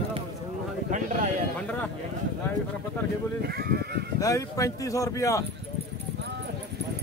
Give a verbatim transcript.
पंद्रह यार पंद्रह लाइव पत्थर के बोली लाइव पैंतीस सौ रुपया